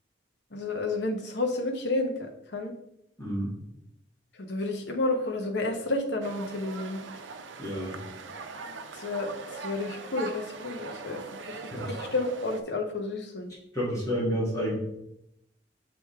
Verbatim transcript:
Also, also wenn das Haustier wirklich reden ka kann, ich glaube, dann würde ich immer noch oder sogar erst recht dann noch intelligent. Ja. Das wäre das wäre richtig cool, richtig cool. Das wäre wirklich, ich Ja. stelle mir vor, dass die alle voll süß sind. Ich glaube, das wäre 'n ganz eigen